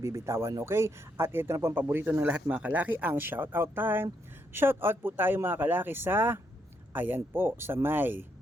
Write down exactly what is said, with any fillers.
bibitawan, okay? At ito na po ang paborito ng lahat mga kalaki, ang shoutout time. Shoutout po tayo mga kalaki sa, ayan po, sa may